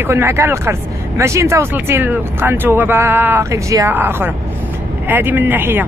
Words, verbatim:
يكون معك على القرص، ماشي انت وصلتي لقنت وهو باقي في جهه اخرى. هذه من ناحيه.